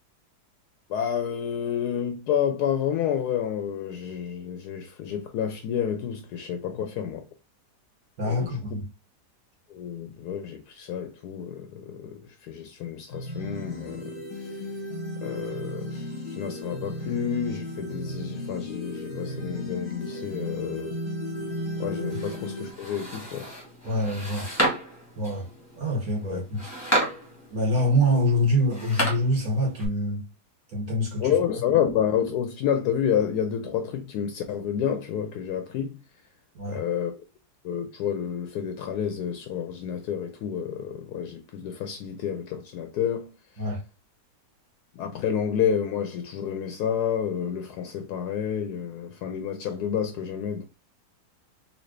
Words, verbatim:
Bah, euh, pas, pas vraiment, en vrai. Hein. J'ai j'ai- j'ai pris la filière et tout, parce que je savais pas quoi faire, moi. Et du D'accord. coup, euh, ouais, j'ai pris ça et tout. Euh, je fais gestion d'administration. Euh, euh, non, ça m'a pas plu. J'ai fait des, j'ai, enfin, j'ai j'ai passé mes années de lycée. Euh, ouais, j'aimais pas trop ce que je faisais et tout, quoi. Ouais, je vois. Ouais. Ah, ok, bah écoute. Bah là, au moins, aujourd'hui, aujourd'hui, ça va, tu t'aimes t'aimes ce que tu Ouais, fais. ouais, ça va. Bah, au, au final, tu as vu, il y a, il y a deux, trois trucs qui me servent bien, tu vois, que j'ai appris. Ouais. Euh, euh, tu vois, le, le fait d'être à l'aise sur l'ordinateur et tout, euh, ouais, j'ai plus de facilité avec l'ordinateur. Ouais. Après, l'anglais, euh, moi, j'ai toujours aimé ça. Euh, le français, pareil. Euh, Enfin, les matières de base que j'aimais.